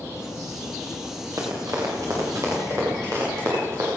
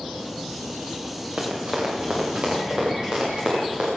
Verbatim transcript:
(no speech)